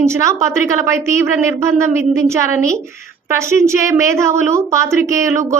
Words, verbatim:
పత్రికలపై తీవ్ర నిర్బంధం విధించారని ప్రశ్నించే మేధావులు, పాత్రికేయులు